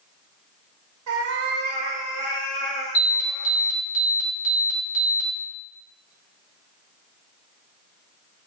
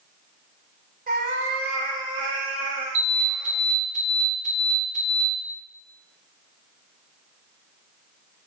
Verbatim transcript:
(no speech)